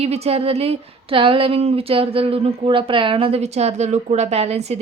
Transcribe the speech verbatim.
ಈ ವಿಚಾರದಲ್ಲಿ ಟ್ರಾವೆಲಿಂಗ್ ವಿಚಾರದಲ್ಲೂ ಕೂಡ ಪ್ರಯಾಣದ ವಿಚಾರದಲ್ಲೂ ಕೂಡ ಬ್ಯಾಲೆನ್ಸ್ ಇದೆ.